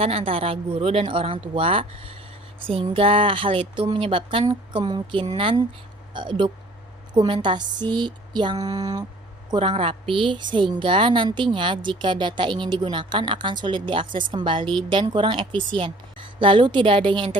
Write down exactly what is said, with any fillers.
antara guru dan orang tua, sehingga hal itu menyebabkan kemungkinan uh, dokumentasi yang kurang rapi, sehingga nantinya jika data ingin digunakan akan sulit diakses kembali dan kurang efisien. Lalu tidak adanya integrasi